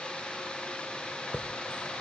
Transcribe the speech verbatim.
(no speech)